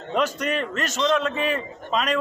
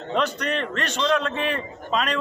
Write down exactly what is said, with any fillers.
દસ થી વીસ વર્ષ લગી પાણી